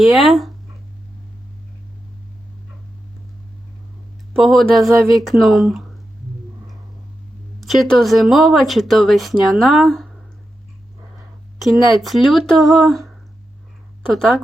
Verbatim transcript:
Погода за вікном. Чи то зимова, чи то весняна. Кінець лютого. То так